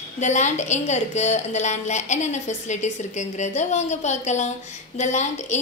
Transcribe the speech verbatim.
இந்த லேண்ட் எங்கே இருக்குது, இந்த லேண்டில் என்னென்ன ஃபெசிலிட்டிஸ் இருக்குங்கிறத வாங்க பார்க்கலாம். இந்த லேண்ட்